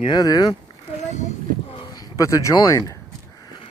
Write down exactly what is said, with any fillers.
Yeah, dude. They're right next to each other. But they're joined.